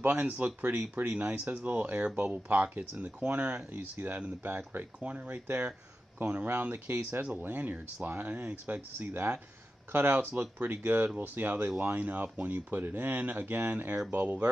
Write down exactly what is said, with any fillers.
Buttons look pretty pretty nice. Has the little air bubble pockets in the corner. You see that in the back right corner right there. Going around the case, has a lanyard slot. I didn't expect to see that. Cutouts look pretty good. We'll see how they line up when you put it in. Again, air bubble. Very